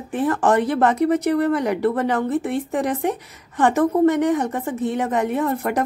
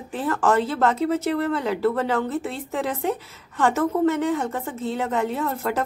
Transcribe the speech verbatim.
सकते हैं। और ये बाकी बचे हुए मैं लड्डू बनाऊंगी। तो इस तरह से हाथों को मैंने हल्का सा घी लगा लिया और फटाफट